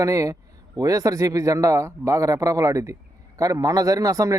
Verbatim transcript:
కానీ వైఎస్ఆర్సీపీ జెండా బాగా రెపరెపలాడిద్ది. కానీ మన జరిగిన అసెంబ్లీ